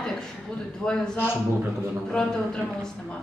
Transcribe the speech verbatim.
Якщо будуть двоє за, проти утрималось немає.